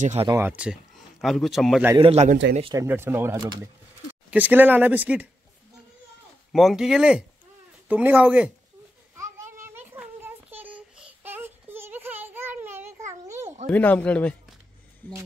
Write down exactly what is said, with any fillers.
खाता हूँ हाथ से। अभी कुछ चम्मच लाई उन्हें लगन चाहिए स्टैंडर्ड से नवराजों के लिए। किसके लिए लाना बिस्किट? मोंकी के लिए। तुम नहीं खाओगे? अभी नामकरण में